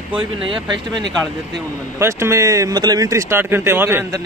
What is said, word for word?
कोई भी नहीं है, फर्स्ट में निकाल देते हैं उन बंदों। फर्स्ट में मतलब एंट्री स्टार्ट करते हैं वहाँ पे अंदर